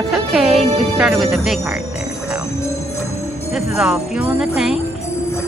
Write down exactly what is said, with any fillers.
It's okay, we started with a big heart there, so. This is all fuel in the tank.